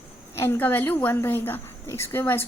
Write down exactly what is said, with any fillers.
N का value one रहेगा, तो एक्स स्क्वायर वाई